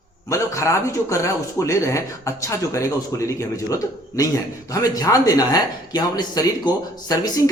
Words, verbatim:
मतलब खराबी जो कर रहा है उसको ले रहे हैं, अच्छा जो करेगा उसको लेने की हमें जरूरत नहीं है। तो हमें ध्यान देना है कि हम अपने शरीर को सर्विसिंग